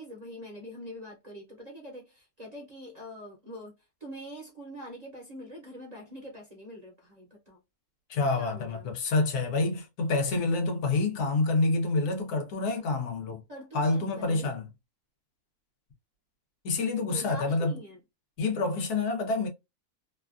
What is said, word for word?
वही मैंने भी हमने भी बात करी तो पता क्या कहते कहते कि अ, वो तुम्हें स्कूल में आने के पैसे मिल रहे, घर में बैठने के पैसे नहीं मिल रहे। भाई बताओ क्या क्या बात है, बोलूं। मतलब सच है भाई। तो पैसे मिल रहे हैं तो भाई काम करने की तो मिल रहा है, तो कर तो रहे काम हम लोग, कर तो रहे फालतू में भाई। परेशान। इसीलिए तो गुस्सा आता है, मजाक ही मतलब नहीं है। ये प्रोफेशन है ना, पता है।